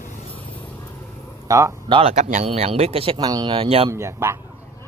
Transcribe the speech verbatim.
Đó, đó là cách nhận nhận biết cái xét măng nhôm và bạc.